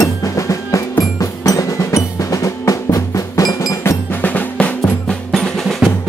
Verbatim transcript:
(no speech)